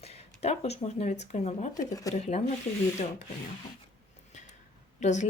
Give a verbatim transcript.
Також можна відсканувати та переглянути відео про нього. Розглянути